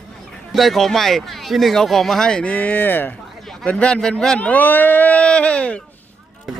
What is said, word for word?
ได้ของใหม่พี่หนึ่งเอาของมาให้นี่เป็นแว่นเป็นแว่นโอ้ย